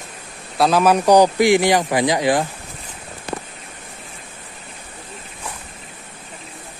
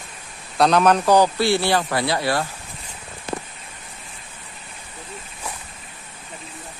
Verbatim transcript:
Tanaman kopi ini yang banyak ya.